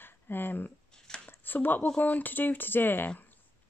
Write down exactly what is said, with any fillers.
Um, so what we're going to do today